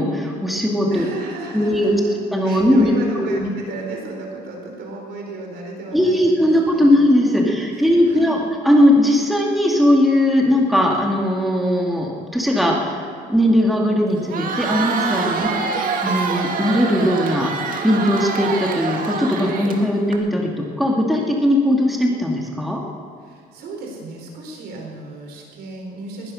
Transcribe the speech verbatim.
お仕事に、あのね、なんかこういいえ、そんなことないです。ええ、じゃあ、あの、実際にそういうなんか、あの、年が年齢が上がるにつれて、アナウンサーに、あの、なれるような勉強していったというか、ちょっと学校に通ってみたりとか、具体的に行動してみたんですか？